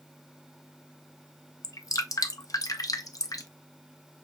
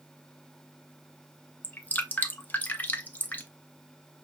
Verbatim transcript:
(no speech)